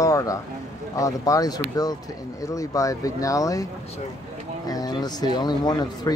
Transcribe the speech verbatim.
Florida. Uh, the bodies were built in Italy by Vignale, and let's see, only one of three